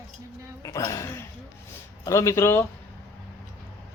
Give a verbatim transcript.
hello મિત્રો,